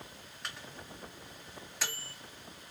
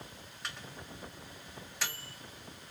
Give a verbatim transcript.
(no speech)